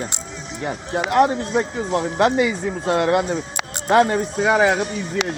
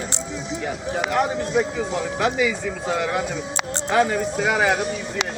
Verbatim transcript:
Gel gel hadi biz bekliyoruz bakayım. Ben de izleyeyim bu sefer. Ben de bir, ben de bir sigara yakıp izleyeceğim.